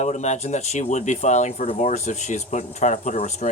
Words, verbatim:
I would imagine that she would be filing for divorce if she's put, trying to put a restraint